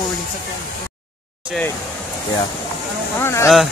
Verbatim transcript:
Yeah. Uh,